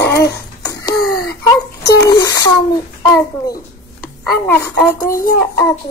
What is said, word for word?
How dare you call me ugly? I'm not ugly, you're ugly.